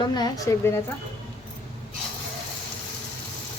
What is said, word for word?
नाही शेक देण्याचा.